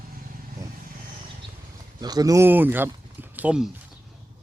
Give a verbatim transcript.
แล้วก็นู่นครับส้ม